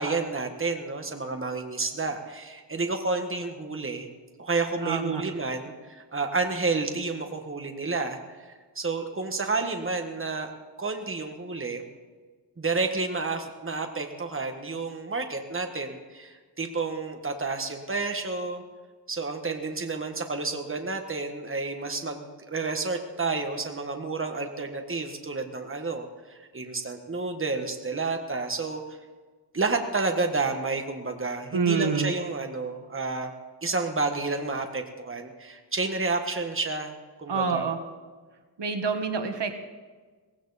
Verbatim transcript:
Ayan natin 'no, sa mga mangingisda. Eh, di kokonti yung huli o kaya kung may Tama. huli man, ah, unhealthy yung mahuhuli nila. So, kung sakali man na konti yung huli, directly maaf maapektuhan yung market natin. Tipong tataas yung presyo, so ang tendency naman sa kalusugan natin ay mas magre-resort tayo sa mga murang alternative tulad ng ano, instant noodles, delata. So, lahat talaga damay kumbaga, hindi lang siya Mm. yung ano, ah, isang bagay lang maapektuhan, chain reaction siya kumbaga. Oo, may domino effect.